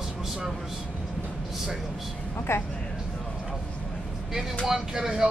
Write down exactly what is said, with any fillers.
Customer service, sales. Okay. Anyone can help.